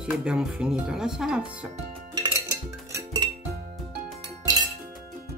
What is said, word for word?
Sì, abbiamo finito la salsa.